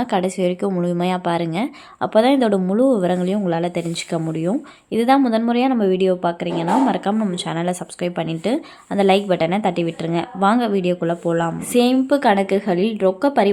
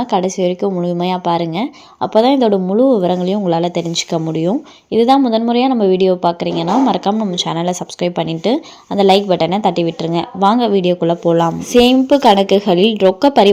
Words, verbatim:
கடைசி வரைக்கும் முழுமையாக பாருங்கள். அப்போ தான் இதோட முழு விவரங்களையும் உங்களால் தெரிஞ்சுக்க முடியும். இதுதான் முதன்முறையாக நம்ம வீடியோ பார்க்குறீங்கன்னா மறக்காமல் நம்ம சேனலை சப்ஸ்கிரைப் பண்ணிவிட்டு அந்த லைக் பட்டனை தட்டி விட்டுருங்க. வாங்க வீடியோக்குள்ளே போகலாம். சேமிப்பு கணக்குகளில் ரொக்க பரி